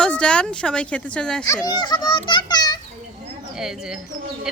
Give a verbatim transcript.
ডান, সবাই খেতে চলে আসেন। এই যে